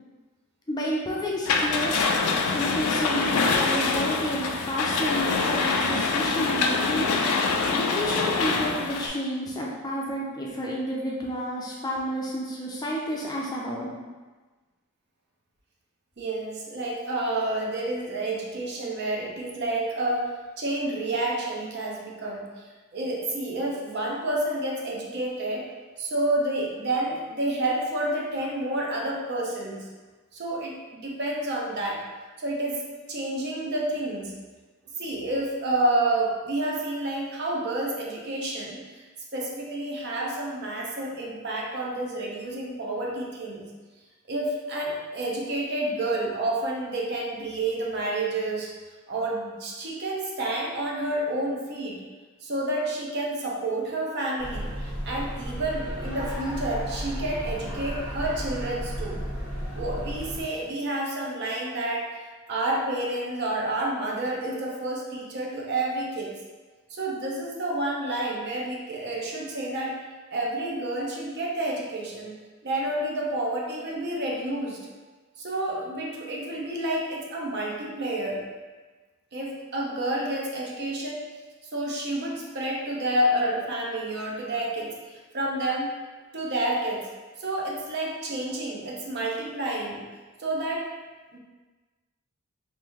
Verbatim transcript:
By improving skills, increasing employability and fostering decision making, education can break the chains of poverty for individuals, families, and societies as a whole. Yes, like uh, there is education where it is like a chain reaction. It has become. Eh, see, if one person gets educated, so they then they help for the ten more other persons. So it depends on that. So it is changing the things. See, if uh, we have seen like how girls' education specifically have some massive impact on this reducing poverty things. If an educated girl often they can delay the marriages, or she can stand on her own feet so that she can support her family, and even in the future she can educate her children too. What we say, we have some line that our parents or our mother is the first teacher to every kids. So this is the one line where we uh, should say that every girl should get the education, then only the poverty will be reduced. So it, it will be like it's a multiplayer. If a girl gets education, so she would spread to their uh, family or to their kids, from them to their kids. So it's like changing, it's multiplying, so that